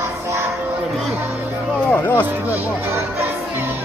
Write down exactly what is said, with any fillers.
Ja, ja, ja,